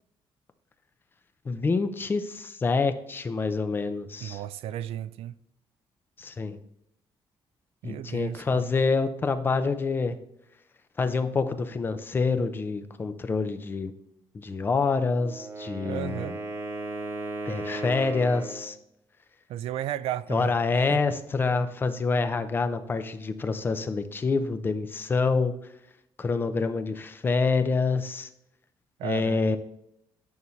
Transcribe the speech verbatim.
vinte e sete, mais ou menos. Nossa, era gente, hein? Sim. E Meu tinha que Deus, cara. fazer o trabalho de. Fazia um pouco do financeiro, de controle de, de horas, de Aham. ter férias, Fazia o R H também. hora extra, fazia o R H na parte de processo seletivo, demissão, cronograma de férias. Caramba.